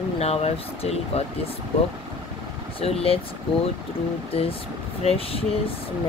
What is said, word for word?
Now I've still got this book, so let's go through this precious